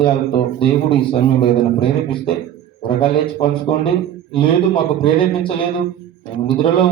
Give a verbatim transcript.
దేవుడు ఈ సమయంలో ఏదైనా ప్రేరేపిస్తే త్వరగా లేచి పంచుకోండి. లేదు మాకు ప్రేరేపించలేదు, మేము నిద్రలో